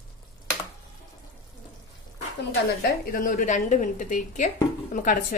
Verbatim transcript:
നമുക്ക് എന്നിട്ട് ഇതൊന്ന് ഒരു രണ്ട് മിനിറ്റത്തേക്ക് നമുക്ക് അടച്ചു